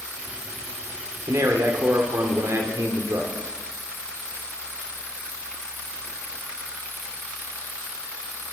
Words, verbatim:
Canary dichloroform guanine the drug.